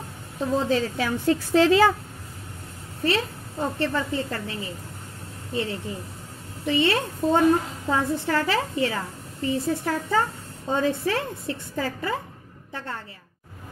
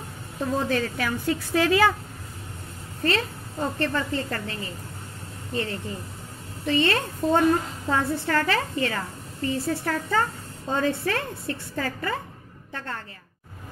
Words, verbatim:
तो वो दे देते हैं हम, सिक्स दे दिया, फिर ओके पर क्लिक कर देंगे। ये देखिए, तो ये फोर कहाँ से स्टार्ट है, ये रहा, पी से स्टार्ट था और इससे सिक्स करेक्टर तक आ गया।